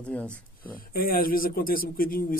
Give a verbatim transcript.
É, às vezes acontece um bocadinho isso.